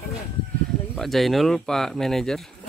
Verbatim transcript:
Pak Jainul, Pak Manajer.